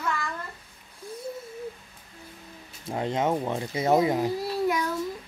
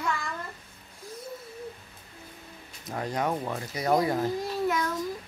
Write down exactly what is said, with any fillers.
Rồi giấu bờ được cái gối rồi.